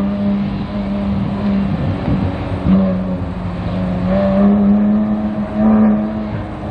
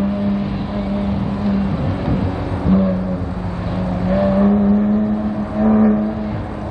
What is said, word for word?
(no speech)